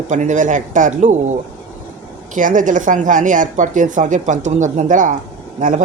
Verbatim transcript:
పన్నెండు వేల హెక్టార్లు కేంద్ర జల సంఘాన్ని ఏర్పాటు చేసిన సంవత్సరం పంతొమ్మిది వందల నలభై